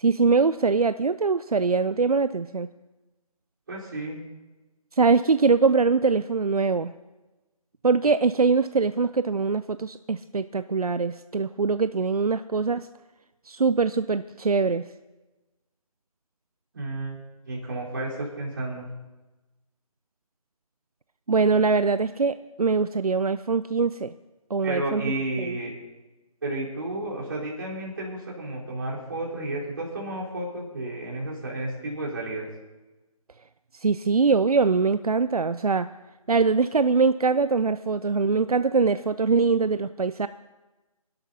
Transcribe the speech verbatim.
Sí, sí me gustaría. ¿A ti no te gustaría? ¿No te llama la atención? Pues sí. ¿Sabes que quiero comprar un teléfono nuevo? Porque es que hay unos teléfonos que toman unas fotos espectaculares, que lo juro que tienen unas cosas súper, súper chéveres. Mm, ¿y como cuál estás pensando? Bueno, la verdad es que me gustaría un iPhone quince o un Pero iPhone dieciséis. y, pero y tú, o sea, a ti también te gusta como tomar fotos y eso. ¿Tú has tomado fotos de, en esas, en ese tipo de salidas? Sí, sí, obvio, a mí me encanta. O sea, la verdad es que a mí me encanta tomar fotos. A mí me encanta tener fotos lindas de los paisajes.